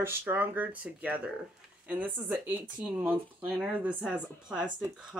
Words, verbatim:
are stronger together. And this is an eighteen month planner. This has a plastic